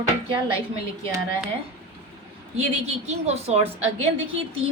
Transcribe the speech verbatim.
क्या लाइफ में लेके आ रहा है। ये देखिए किंग ऑफ सॉर्ड्स, अगेन देखिए तीन